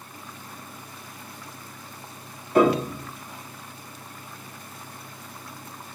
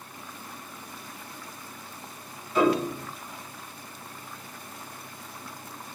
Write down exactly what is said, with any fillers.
(no speech)